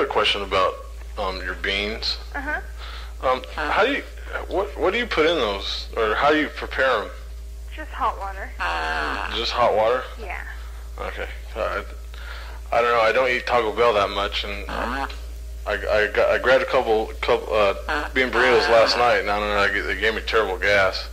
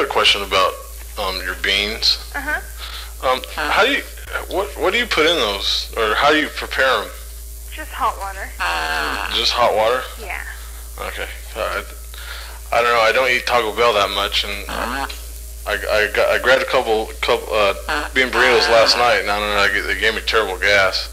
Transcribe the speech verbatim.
A question about um, your beans. Uh-huh. Um, how do you, what, what do you put in those, or how do you prepare them? Just hot water. Uh, Just hot water? Yeah. Okay. I, I don't know. I don't eat Taco Bell that much, and uh, I I, got, I grabbed a couple couple uh, bean burritos last night, and I don't know. They gave me terrible gas.